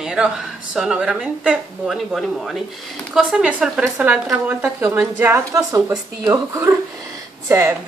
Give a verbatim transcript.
Sono veramente buoni buoni buoni. Cosa mi ha sorpreso l'altra volta che ho mangiato sono questi yogurt, cioè